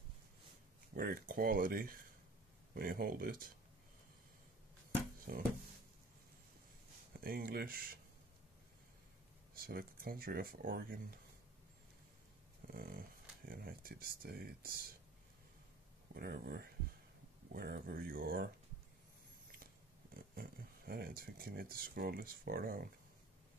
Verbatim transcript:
very quality when you hold it. So English, select the country of origin, uh, United States, whatever, wherever you are. Uh, I didn't think you need to scroll this far down.